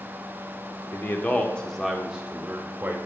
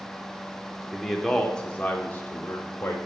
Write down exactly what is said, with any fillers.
In the adults, as I was to learn quite